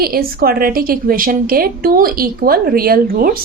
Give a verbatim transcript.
इस quadratic equation के two equal real roots